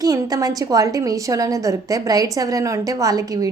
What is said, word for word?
ఇంత మంచి క్వాలిటీ మీషోలోనే దొరుకుతాయి. బ్రైడ్స్ ఎవరైనా ఉంటే వాళ్ళకి